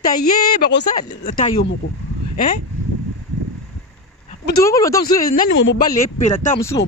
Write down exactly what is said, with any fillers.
taye bakosa tayo moko eh butu ko lo tam so nani mo mobile epela tam so